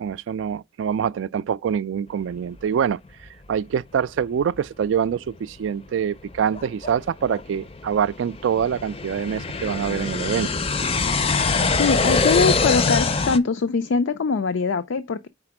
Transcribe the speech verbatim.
con eso no, no vamos a tener tampoco ningún inconveniente. Y bueno, hay que estar seguros que se está llevando suficiente picantes y salsas para que abarquen toda la cantidad de mesas que van a haber en el evento. Sí, hay que colocar tanto suficiente como variedad, ¿ok? Porque